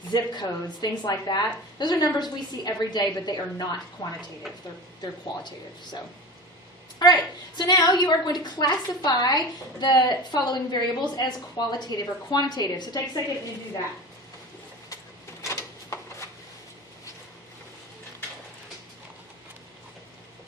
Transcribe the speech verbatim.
zip codes, things like that. Those are numbers we see every day, but they are not quantitative. They're, they're qualitative. So, all right. So now you are going to classify the following variables as qualitative or quantitative. So take a second and do that.